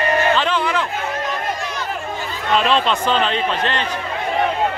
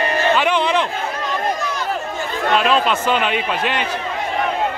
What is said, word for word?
Arão, Arão! Arão passando aí com a gente.